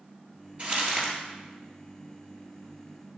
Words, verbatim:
(no speech)